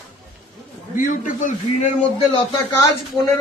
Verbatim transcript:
beautiful গ্রিনের মধ্যে লতা কাজ পনেরো